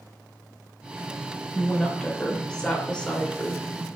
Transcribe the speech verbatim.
He went up to her, sat beside her.